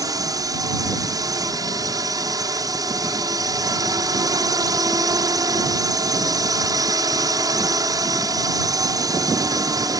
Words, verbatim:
(no speech)